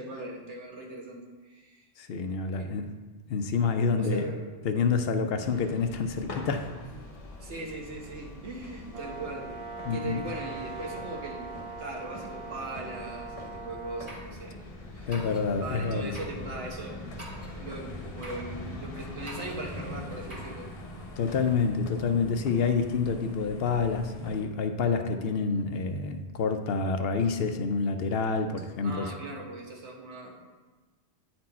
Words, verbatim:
tema del re interesante. Sí, ni hablar. Encima ahí donde, o sea, teniendo esa locación que tenés tan cerquita. Sí, sí, sí, sí, tal cual. Y, te, y bueno, y después supongo que está, lo básico, palas, ese tipo de cosas, no sé. Es verdad. Vale, es todo verdad. Eso, nada, eso, lo, lo, lo necesario para escapar, por así decirlo. Totalmente, totalmente, sí, hay distintos tipos de palas, hay, hay palas que tienen eh, corta raíces en un lateral, por ejemplo. Ah, claro, porque esta es una,